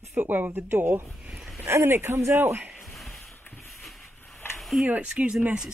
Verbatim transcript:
the footwell of the door, and then it comes out here. Excuse the mess. It's